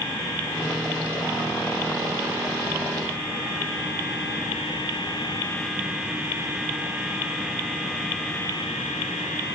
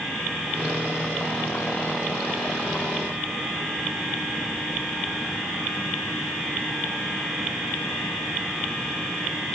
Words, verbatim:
(no speech)